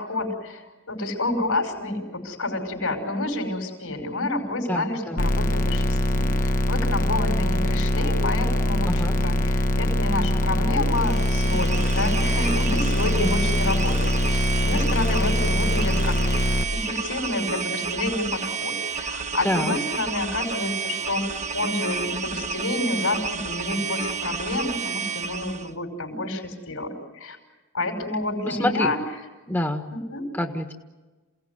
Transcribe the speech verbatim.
Вот. Ну, то есть он классный. Вот сказать: "Ребят, ну вы же не успели. Мы раб мы Да, знали, что да. вы работаете до шести. Вы к нам вовремя не пришли, поэтому, в Ага. общем-то, это не наша проблема. До свидания, да. Мы сегодня больше не работаем". С одной стороны, вроде бы выглядит как эффективный для подразделения подход. А с другой Так. стороны, оказывается, что он же подразделению завтра генерит больше проблем, потому что ему нужно будет там больше сделать. Поэтому вот Ну, для смотри. меня Да. Мгм. Как для те